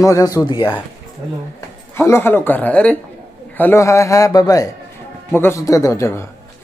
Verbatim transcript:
नौजन सू दिया है hello hello hello कर रहा है अरे hello hi hi bye bye मुझे सुते दो जगह